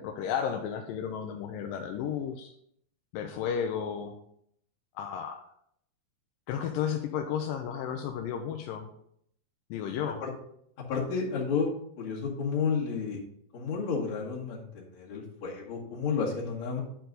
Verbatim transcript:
procrearon, la primera vez que vieron a una mujer dar a luz, ver fuego. Uh, creo que todo ese tipo de cosas nos ha de haber sorprendido mucho, digo yo. Apar aparte, algo curioso, ¿cómo le cómo lograron mantener el fuego? ¿Cómo lo hacían? ¿O nada